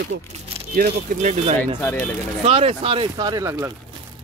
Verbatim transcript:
देखो ये देखो कितने डिजाइन है, सारे अलग अलग, सारे सारे सारे अलग अलग।